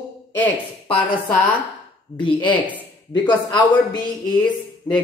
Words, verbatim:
x para sa bx because our b is